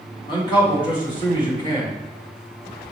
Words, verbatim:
Uncouple just as soon as you can.